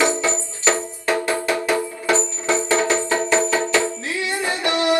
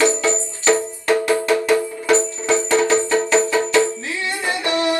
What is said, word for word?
(no speech)